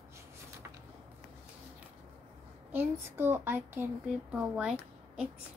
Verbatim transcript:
In school, I can be polite,